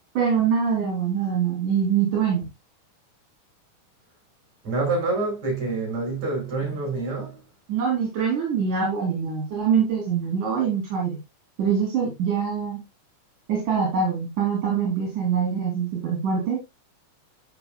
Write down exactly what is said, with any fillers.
Pero nada de agua, nada, nada, ni, ni trueno. Nada, nada, de que nadita de truenos ni nada. No, ni truenos ni agua ni nada, solamente se nubló y mucho aire. Pero ya, se, ya es cada tarde, cada tarde empieza el aire así súper fuerte